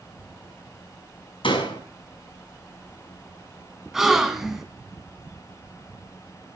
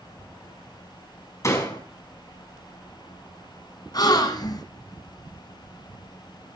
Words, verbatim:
(no speech)